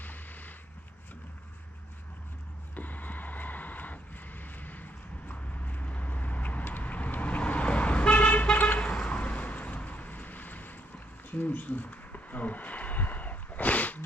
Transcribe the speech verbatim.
Kimmişsin? Tamam.